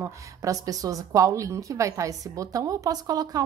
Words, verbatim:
para as pessoas qual link vai estar esse botão, eu posso colocar